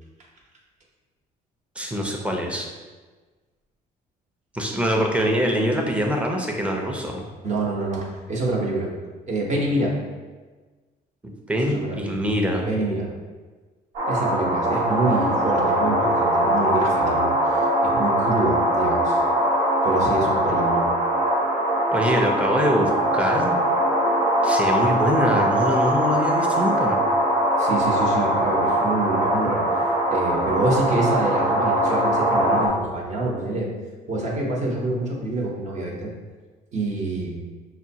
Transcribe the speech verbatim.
No sé cuál es. No sé, no, porque el niño, el niño de la pijama rana sé que no es ruso. No, no, no, no. Es otra película. Eh, Ven y mira. Ven y mira. Ven y mira. Esta película es, es muy fuerte, es muy impactante, muy gráfica. Es muy cruda, digamos. Pero sí es un película. Oye, lo acabo de buscar. Sí, muy buena. No, no, no lo había visto nunca. Sí, sí, sí, sí. Es muy, muy buena. Eh, pero luego sí que esa de la cama solamente se grababa acompañado, ponele. O sea que pasa que yo veo muchas películas con mi novia, ¿viste? Y